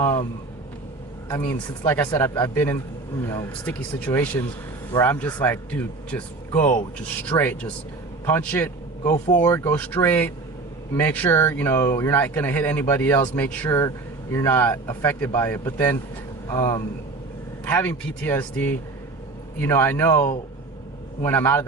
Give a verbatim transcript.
Um, I mean, since, like I said, I've, I've been in, you know, sticky situations where I'm just like, dude, just go, just straight, just punch it, go forward, go straight, make sure, you know, you're not going to hit anybody else, make sure you're not affected by it. But then, um, having P T S D, you know, I know when I'm out of the